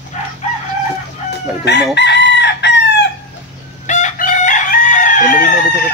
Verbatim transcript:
May tumaw. Pwede mo dito